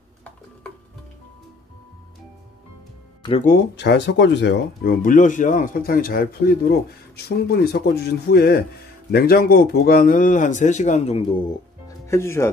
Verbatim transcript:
그리고 잘 섞어주세요. 이 물엿이랑 설탕이 잘 풀리도록 충분히 섞어주신 후에 냉장고 보관을 한 세 시간 정도 해주셔야 돼요.